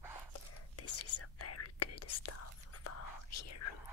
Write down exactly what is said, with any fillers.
This is a very good stuff for hair root.